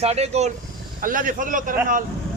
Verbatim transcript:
ਸਾਡੇ ਕੋਲ ਅੱਲਾ ਦੇ ਫਜ਼ਲ ਕਰਮ ਨਾਲ